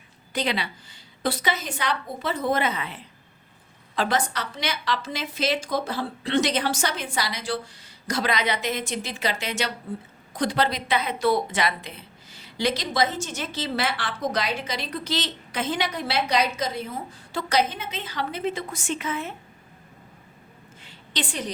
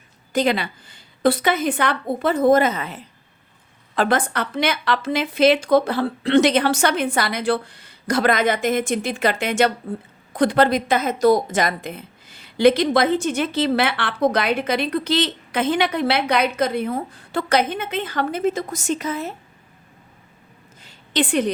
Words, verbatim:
ठीक है ना, उसका हिसाब ऊपर हो रहा है। और बस अपने अपने फेथ को हम देखिए, हम सब इंसान हैं जो घबरा जाते हैं, चिंतित करते हैं, जब खुद पर बीतता है तो जानते हैं। लेकिन वही चीज़ें कि मैं आपको गाइड करी, क्योंकि कहीं ना कहीं मैं गाइड कर रही हूँ तो कहीं ना कहीं हमने भी तो कुछ सीखा है, इसीलिए